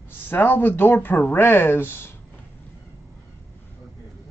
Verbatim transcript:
Salvador Perez.